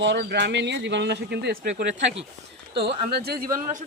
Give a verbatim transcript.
বড় ড্রামে নিয়ে জীবাণুনাশক কিন্তু স্প্রে করে থাকি। তো আমরা যে জীবাণুনাশক